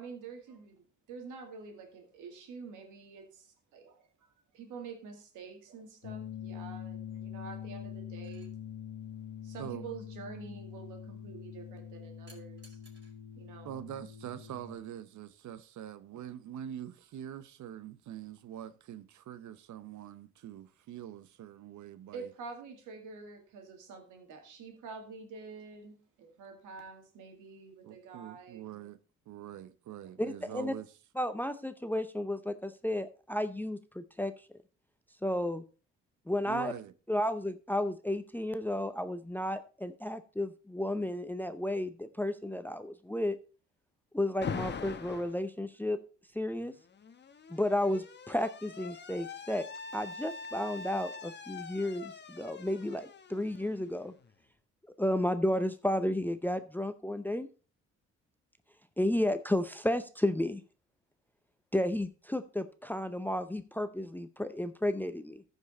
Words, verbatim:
I mean, there's there's not really like an issue. Maybe it's like people make mistakes and stuff. Yeah, and you know, at the end of the day, some oh. people's journey will look completely different than another's. You know. Well, that's that's all it is. It's just that when when you hear certain things, what can trigger someone to feel a certain way by it probably trigger because of something that she probably did in her past, maybe with a guy. Right. Right, right. It's, and always... it's about my situation was, like I said, I used protection. So when right. I, you know, I was a, I was eighteen years old. I was not an active woman in that way. The person that I was with was like my first real relationship, serious. But I was practicing safe sex. I just found out a few years ago, maybe like three years ago. Uh, my daughter's father, he had got drunk one day. And he had confessed to me that he took the condom off. He purposely pre- impregnated me.